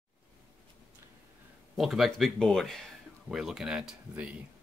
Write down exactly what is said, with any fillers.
Welcome back to Big Board. We're looking at the